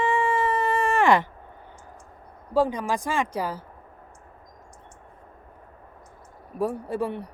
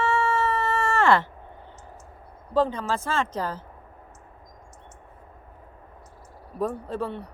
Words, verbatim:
เบิ่งธรรมชาติจ้ะเบิ่งเอ้ยเบิ่ง